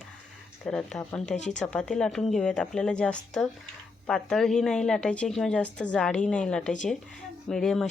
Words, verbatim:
तर आता आपण त्याची चपाती लाटून घेऊयात. आपल्याला जास्त पातळही नाही लाटायची किंवा जास्त जाडही नाही लाटायची, मीडियम